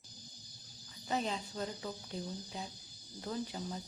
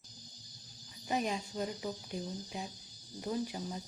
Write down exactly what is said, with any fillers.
आता गॅसवर टोप ठेवून त्यात दोन चम्मच